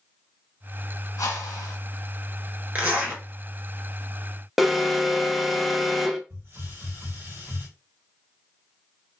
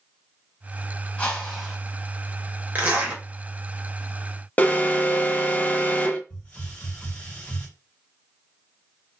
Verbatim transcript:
(no speech)